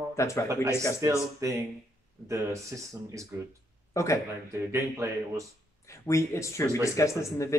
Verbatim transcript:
That's right. But we I still this. think the system is good. Okay. Like the gameplay was. We it's true. Was we discussed this in the video.